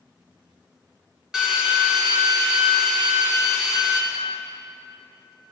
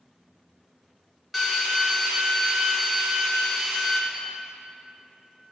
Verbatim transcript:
(no speech)